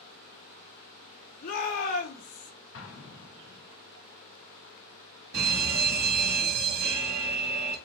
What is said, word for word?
Loose!